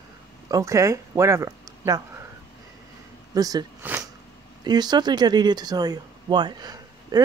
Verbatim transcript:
Okay, whatever. Now, listen. There's something I needed to tell you. What?